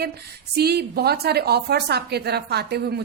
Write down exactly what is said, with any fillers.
सी बहुत सारे ऑफर्स आपके तरफ आते हुए